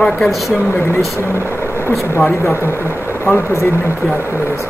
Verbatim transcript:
calcium, magnesium, कुछ भारी धातुओं की अल्पजीरमिन की आदत की वजह से